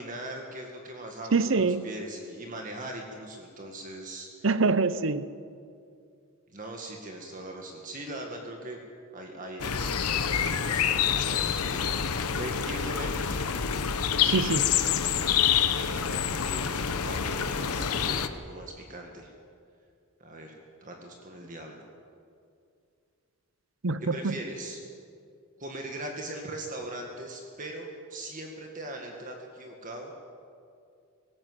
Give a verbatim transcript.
imaginar qué es lo que más Sí, amo con los sí, pies y manejar incluso. Entonces, sí. no, sí tienes toda la razón. Sí, la verdad creo que ahí, ahí es. Ve, qué bueno. Sí, sí. Uno más picante. A ver, tratos con el diablo. ¿Qué prefieres? ¿Comer gratis en restaurantes, pero siempre te dan el trato equivocado?